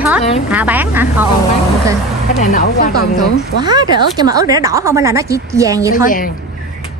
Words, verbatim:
hết à, bán hả? Ồ, oh, ok. Cái này nổ qua còn tưởng quá trời ớt, nhưng mà ớt này nó đỏ không hay là nó chỉ vàng vậy nó thôi? Vàng.